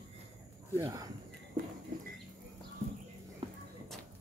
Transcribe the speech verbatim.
Ja.